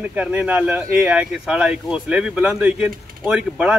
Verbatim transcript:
करने नाल ये है कि साड़ा एक हौसले भी बुलंद हो गए और एक बड़ा